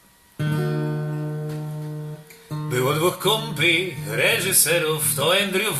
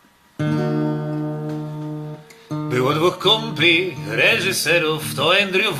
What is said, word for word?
Było dwóch kumpli, reżyserów, to Andrew